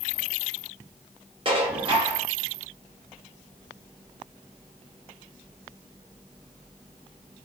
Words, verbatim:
(no speech)